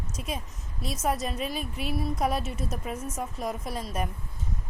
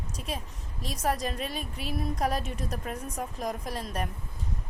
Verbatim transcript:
ठीक है. Leaves are generally green in color due to the presence of chlorophyll in them.